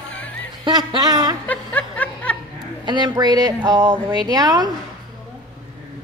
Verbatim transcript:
And then braid it all the way down.